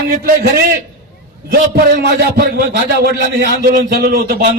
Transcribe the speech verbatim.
सांगितलंय खरी, जोपर्यंत माझ्या माझ्या वडिलांनी हे आंदोलन चालवलं होतं